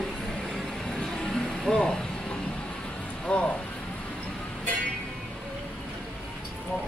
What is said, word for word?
어. 어.